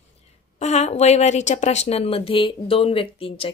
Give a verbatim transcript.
पहा, वयवारीच्या प्रश्नांमध्ये दोन व्यक्तींच्या